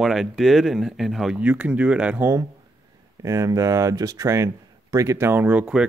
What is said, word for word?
what I did and, and how you can do it at home, and uh, just try and break it down real quick.